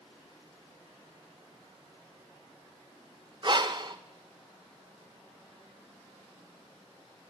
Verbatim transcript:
(no speech)